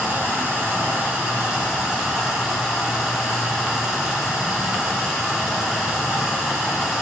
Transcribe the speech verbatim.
(no speech)